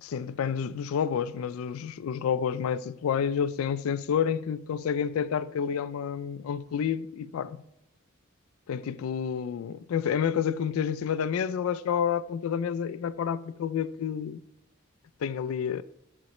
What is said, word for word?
Sim, depende dos, dos robôs, mas os, os robôs mais atuais, eles têm um sensor em que conseguem detectar que ali há uma, um declive e param. Tem tipo. Tem, é a mesma coisa que o meteres em cima da mesa, ele vai chegar à ponta da mesa e vai parar porque ele vê que, que tem ali